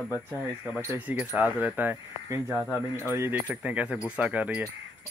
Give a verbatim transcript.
बच्चा है, इसका बच्चा इसी के साथ रहता है, कहीं जाता भी नहीं। और ये देख सकते हैं कैसे गुस्सा कर रही है